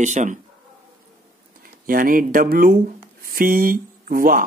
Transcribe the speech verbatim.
यानी डब्लू फी वा